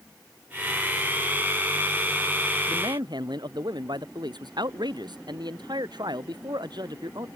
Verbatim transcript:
The manhandling of the women by the police was outrageous, and the entire trial before a judge of your own